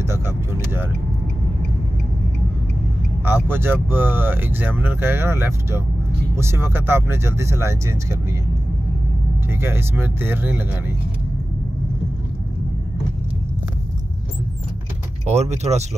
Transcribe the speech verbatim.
तक आप क्यों नहीं जा रहे? आपको जब एग्जामिनर कहेगा ना लेफ्ट जाओ, उसी वक्त आपने जल्दी से लाइन चेंज करनी है, ठीक है? इसमें देर नहीं लगानी। और भी थोड़ा स्लो